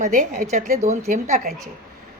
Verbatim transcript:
मध्ये याच्यातले दोन थेंब टाकायचे.